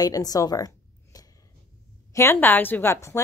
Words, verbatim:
and silver. Handbags, we've got plenty